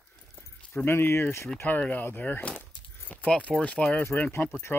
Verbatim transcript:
for many years. She retired out of there. Fought forest fires, ran pumper trucks.